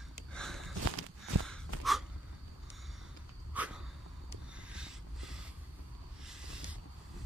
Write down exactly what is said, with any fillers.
(no speech)